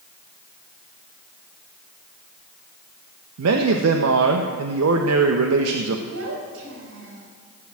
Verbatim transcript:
Many of them are in the ordinary relations of